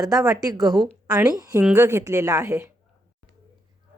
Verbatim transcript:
अर्धा वाटी गहू आणि हिंग घेतलेला आहे.